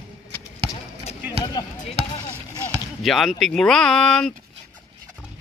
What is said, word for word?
Giantig Morant.